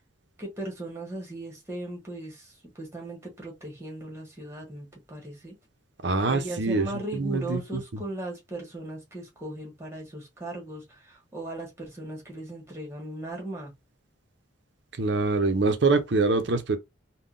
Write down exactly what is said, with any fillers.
que personas así estén pues supuestamente protegiendo la ciudad, ¿no te parece? Ah, Deberían sí, ser es más supremamente rigurosos injusto. con las personas que escogen para esos cargos o a las personas que les entregan un arma. Claro, y más para cuidar a otras personas.